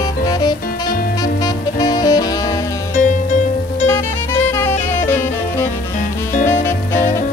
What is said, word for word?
(no speech)